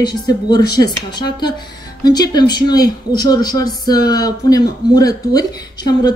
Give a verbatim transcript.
și se borșesc, așa că începem și noi ușor, ușor să punem murături și la murături